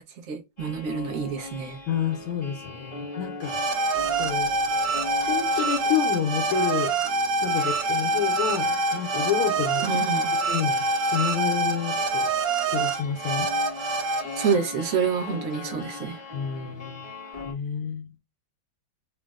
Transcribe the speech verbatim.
形で学べるのいいですね。ああ、そうですね。なんか、こう、本気で興味を持てるサブジェクトの方が、なんか語学のことにつながるなって気がしません？そうです。それは本当にそうですね。うん。